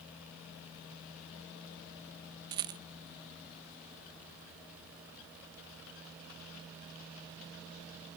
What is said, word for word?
(no speech)